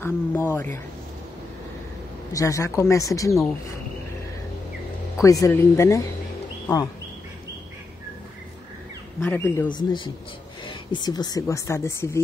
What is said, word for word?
Amora. Já já começa de novo. Coisa linda, né? Ó. Maravilhoso, né, gente? E se você gostar desse vídeo,